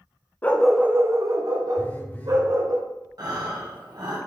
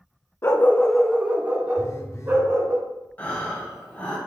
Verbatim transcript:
(no speech)